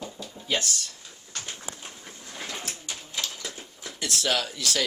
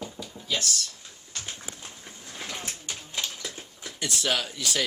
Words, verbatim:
Yes. It's, uh, you say